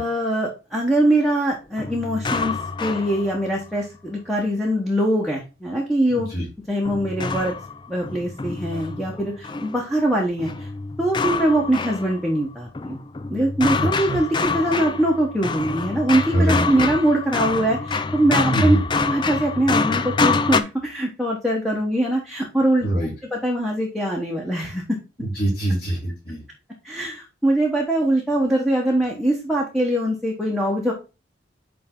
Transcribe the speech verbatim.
अगर मेरा इमोशंस के लिए या मेरा स्ट्रेस का रीज़न लोग हैं, है ना? कि ये जी, चाहे वो मेरे वर्क प्लेस से हैं या फिर बाहर वाले हैं, तो फिर मैं वो अपने हस्बैंड पे नहीं उतारती हूँ। दे दूसरों की गलती की सज़ा मैं अपनों को क्यों दूँगी, है ना? उनकी वज़ह से मेरा मूड ख़राब हुआ है, तो मैं अपनी वजह से अपने हस्बैंड को क्यों टॉर्चर करूँगी, है ना? और उल्टा राइट। मुझे पता है वहाँ से क्या आने वाला है। जी, जी, जी, जी। मुझे पता है उल्टा उधर से अगर मैं इस बात के लिए उनसे कोई नोक-झोंक